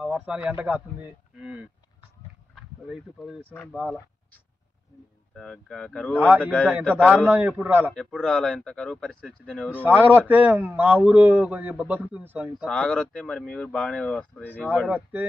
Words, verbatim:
వర్షానికి ఎండ కాస్తుంది, రైతు పరిస్థితి బాగా కరువు ఎంత దారుణం ఎప్పుడు రాలా ఎప్పుడు రాలా ఇంత కరువు పరిస్థితి వచ్చిందని ఎవరు సాగర్ వస్తే మా ఊరు కొద్దిగా బతుకుతుంది స్వామి. సాగర్ వస్తే మరి మీ ఊరు బాగానే వస్తుంది. సాగర్ వస్తే